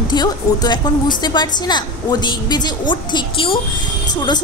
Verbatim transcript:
মধ্যেও ও তো এখন বুঝতে পারছে না, ও দেখবে যে ওর থেকেও ছোট